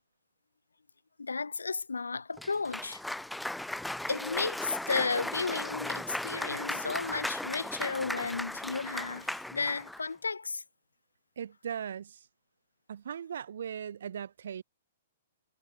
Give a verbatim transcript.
That's a smart approach. It makes the so much richer when given the context. It does. I find that with adaptation,